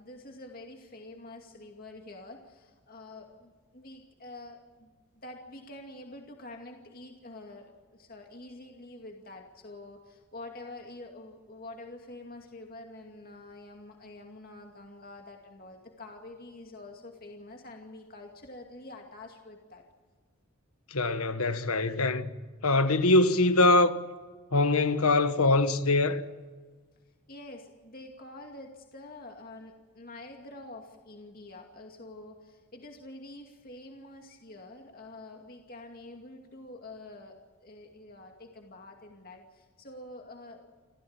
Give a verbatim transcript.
This is a very famous river here. Uh, we uh, that we can able to connect each uh, so easily with that. So whatever you- whatever famous river in uh, Yam- Yamuna, Ganga, that and all. The Kaveri is also famous, and we culturally attached with that. Yeah, yeah, that's right. And uh, did you see the Hongenkal Falls there? Yes, they call it's the uh, Niagara of India. Uh, so it is very famous here. Uh, we can able to uh, uh, uh, take a bath in that. So uh,